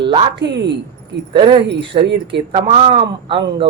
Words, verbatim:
लाठी की तरह ही शरीर के तमाम अंग